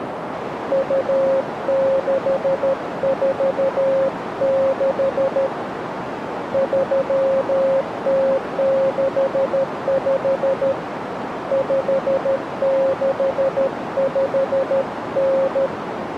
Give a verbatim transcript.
(no speech)